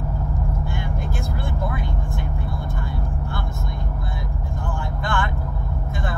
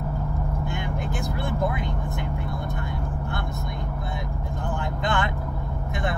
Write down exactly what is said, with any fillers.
And it gets really boring eating the same thing all the time, honestly, but it's all I've got.